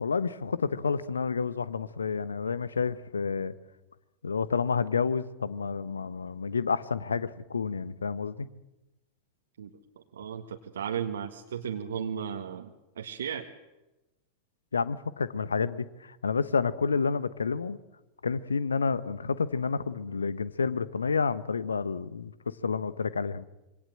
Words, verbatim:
والله مش في خططي خالص ان انا اتجوز واحده مصريه. يعني انا دايما شايف آه، اللي هو طالما هتجوز طب ما ما ما ما اجيب احسن حاجه في الكون، يعني فاهم قصدي. اه انت بتتعامل مع الستات ان هم اشياء. يا عم فكك من الحاجات دي. انا بس انا كل اللي انا بتكلمه بتكلم فيه ان انا خططي ان انا اخد الجنسيه البريطانيه عن طريق بقى القصه اللي انا قلت لك عليها.